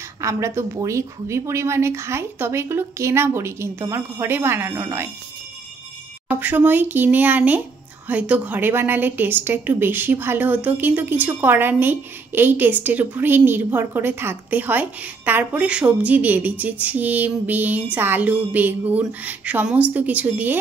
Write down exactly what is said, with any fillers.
আমরা তো বড়ি খুবই পরিমাণে খাই, তবে এগুলো কেনা বড়ি, কিন্তু আমার ঘরে বানানো নয়। সবসময় কিনে আনে, হয়তো ঘরে বানালে টেস্টটা একটু বেশি ভালো হতো, কিন্তু কিছু করার নেই, এই টেস্টের উপরেই নির্ভর করে থাকতে হয়। তারপরে সবজি দিয়ে দিচ্ছি, শিম, বিনস, আলু, বেগুন সমস্ত কিছু দিয়ে